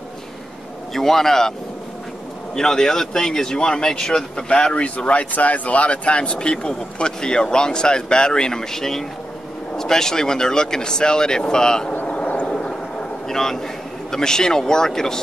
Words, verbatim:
You want to, you know, the other thing is you want to make sure that the battery is the right size. A lot of times people will put the uh, wrong size battery in a machine, especially when they're looking to sell it. If, uh, you know, the machine will work, it'll